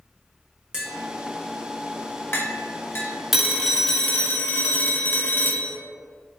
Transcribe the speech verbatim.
(no speech)